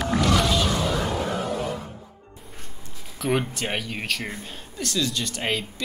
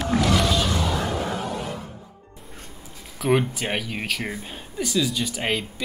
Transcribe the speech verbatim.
Good day, YouTube. This is just a